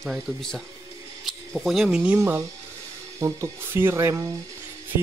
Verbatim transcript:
Nah itu bisa. Pokoknya minimal untuk V RAM